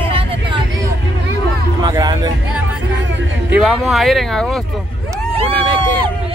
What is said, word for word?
Más grande. Y vamos a ir en agosto. Una vez que